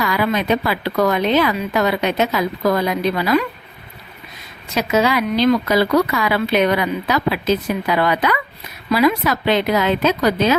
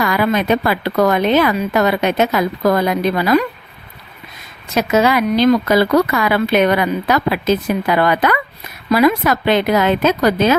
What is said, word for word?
కారం అయితే పట్టుకోవాలి, అంతవరకు అయితే కలుపుకోవాలండి మనం. చక్కగా అన్ని ముక్కలకు కారం ఫ్లేవర్ అంతా పట్టించిన తర్వాత మనం సపరేట్గా అయితే కొద్దిగా